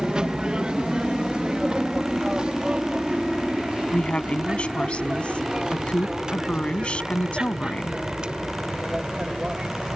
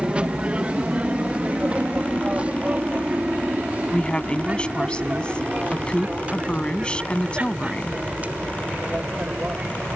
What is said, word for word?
We have English horses, the coupe, a barouche, and the tilbury.